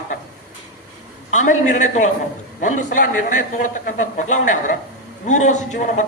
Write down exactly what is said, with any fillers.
ಆಮೇಲೆ ನಿರ್ಣಯ ತಗೊಳಕ್ ಒಂದು ಸಲ ನಿರ್ಣಯ ತಗೊಳ್ತಕ್ಕಂಥ ಬದಲಾವಣೆ ಆದ್ರ ನೂರು ವರ್ಷ ಜೀವನ